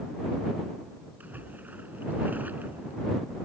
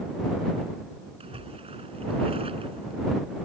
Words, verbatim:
(no speech)